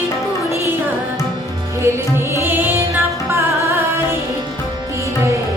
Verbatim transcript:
कुड़िया खेलने